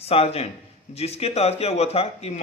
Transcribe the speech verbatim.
sergeant, जिसके तहत क्या हुआ था कि